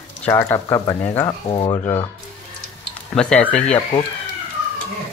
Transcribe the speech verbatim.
चाट आपका बनेगा। और बस ऐसे ही आपको